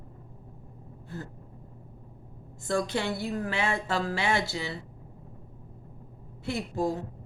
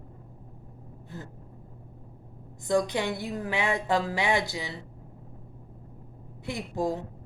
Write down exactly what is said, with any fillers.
So can you ma- imagine people